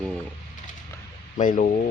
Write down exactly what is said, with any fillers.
ไม่รู้